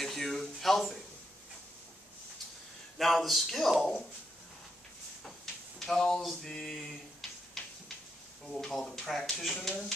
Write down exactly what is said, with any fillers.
make you healthy. Now the skill tells the, what we'll call the practitioner,